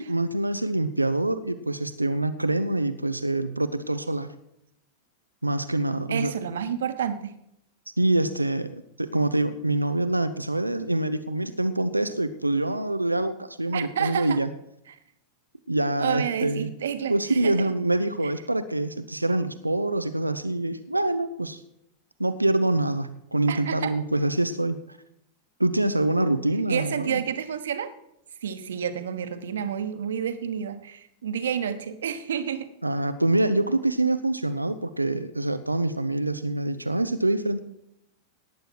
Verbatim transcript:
No más el limpiador y, pues, este, una crema y, pues, el protector solar. Más que nada, Eso es lo más importante. Sí, este, te como te digo, mi novia es la que sabe de y me dijo: "Mira, ten ponte esto", y pues yo le hago caso, yo me lo pongo y ya ya, este, Obedeciste, cla pues sí, me me dijo: "Es para que se te cierren los poros y cosas así", y dije: "Bueno, pues no pierdo nada con intentarlo", pues así estoy. ¿Tú tienes alguna ¿Y has rutina? sentido que te funciona? Sí, sí, yo tengo mi rutina muy, muy definida, día y noche. Ah, pues mira, yo creo que sí me ha funcionado porque, o sea, toda mi familia sí me ha dicho: "Ay, sí te oíste".